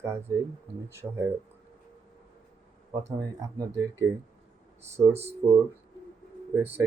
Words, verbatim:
কাজেই অনেক সহায়ক। প্রথমে আপনাদেরকে সোর্স ফোর ওয়েবসাইট